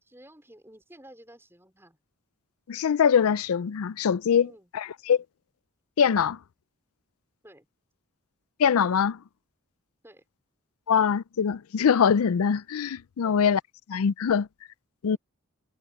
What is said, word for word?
使用频，你现在就在使用它？我现在就在使用它，手机、嗯、耳机、电脑。对。电脑吗？对。哇，这个这个好简单，那我也来想一个，嗯，